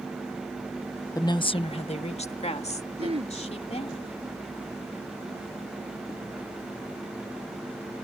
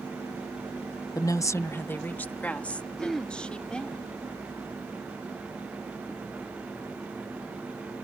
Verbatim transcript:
But no sooner had they reached the grass than she ran.